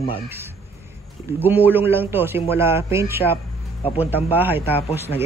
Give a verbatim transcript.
mugs. Gumulong lang to simula paint shop papuntang bahay, tapos nag